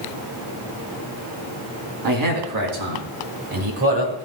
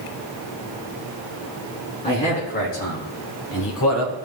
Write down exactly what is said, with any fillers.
I have it, cried Tom, and he caught up